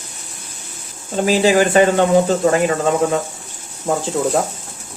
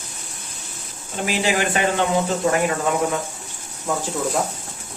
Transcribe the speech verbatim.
മീനിൻ്റെ ഒക്കെ ഒരു സൈഡ് ഒന്ന് മൂത്ത് തുടങ്ങിയിട്ടുണ്ട്. നമുക്കൊന്ന് മറിച്ചിട്ട് കൊടുക്കാം.